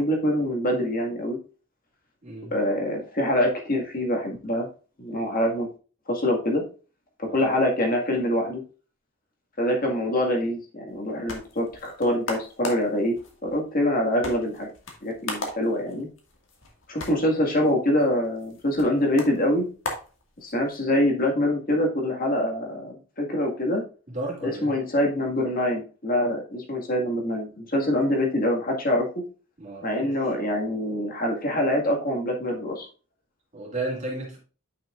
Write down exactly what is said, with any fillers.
لك منه من بدري يعني قوي. مم. آه، في حلقات كتير فيه بحبها، إنه حلقات منفصلة وكده، فكل حلقة كأنها فيلم لوحده. فده كان موضوع لذيذ يعني، موضوع حلو إنك تقعد تختار أنت عايز تتفرج على إيه. اتفرجت تقريبا على أغلب الحاجات الحاجات الحلوة يعني. شفت مسلسل شبهه كده، مسلسل أندر ريتد قوي بس نفس زي بلاك ميرور كده، كل حلقة فكرة وكده، دارك ولا اسمه إيه؟ انسايد نمبر ناين. لا لا اسمه انسايد نمبر ناين، مسلسل أندر ريتد قوي محدش يعرفه، ما مع إنه اعرفوش. يعني حل... في حلقات أقوى من بلاك ميرور أصلا. هو ده انتاج نتفليكس؟